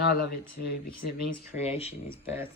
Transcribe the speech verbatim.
I love it too because it means creation is birth.